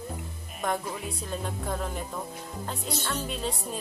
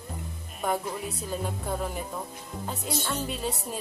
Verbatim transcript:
bago uli sila nagkaroon nito. As in, ang bilis nila.